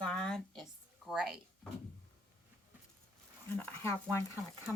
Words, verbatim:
design is great. And I have one kind of come